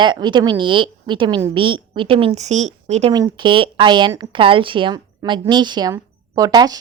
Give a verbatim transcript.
vitamin A, vitamin B, vitamin C, vitamin K, iron, calcium, magnesium, potassium